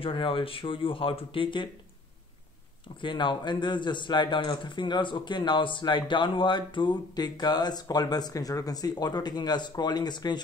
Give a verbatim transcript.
Here I will show you how to take it. Okay, now and then just slide down your three fingers. Okay, now slide downward to take a scroll bar screenshot. You can see auto taking a scrolling screenshot.